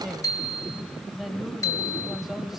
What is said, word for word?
Nee, ik ben nu uh, one zone